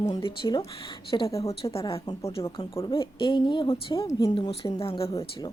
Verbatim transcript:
মন্দির ছিল সেটাকে হচ্ছে তারা এখন পর্যবেক্ষণ করবে। এই নিয়ে হচ্ছে হিন্দু মুসলিম দাঙ্গা হয়েছিল।